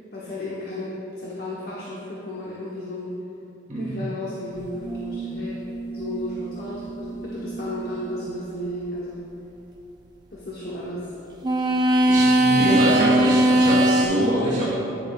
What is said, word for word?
Weil's halt eben keinen zentralen Fachschiff gibt, wo man irgendwie so 'n Brieflein rausgeben kann, wo drauf steht: „Hey, so und so schaut's aus. Also, bitte bis dann und dann das und das erledigen.“ Also, das ist schon alles Ich wie gesagt, ich habe ich ich habe es so ich habe